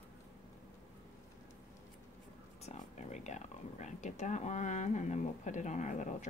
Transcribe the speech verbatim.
So there we go. We're going to get that one, and then we'll put it on our little